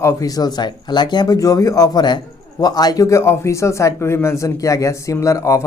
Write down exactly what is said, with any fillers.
Official site. हालांकि यहाँ पे जो भी ऑफर है वो आई क्यू के ऑफिशियल साइट पे भी मेंशन किया गया सिमिलर ऑफर